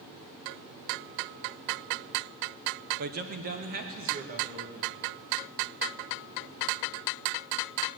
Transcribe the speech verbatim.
By jumping down the hatches you're about to open.